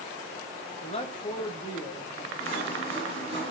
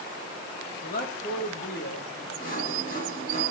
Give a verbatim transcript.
Not for dear.